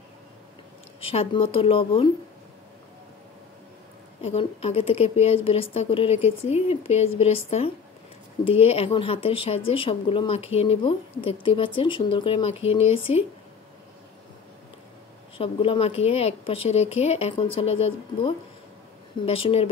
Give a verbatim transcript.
স্বাদমতো লবণ। এখন আগে থেকে পেঁয়াজ বেরেস্তা করে রেখেছি, পেঁয়াজ বেরেস্তা দিয়ে এখন হাতের সাহায্যে সবগুলো মাখিয়ে নিব। দেখতেই পাচ্ছেন সুন্দর করে মাখিয়ে নিয়েছি। সবগুলো মাখিয়ে এক পাশে রেখে এখন চলে যাব বেসনের